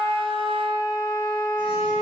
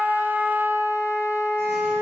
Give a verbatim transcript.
(no speech)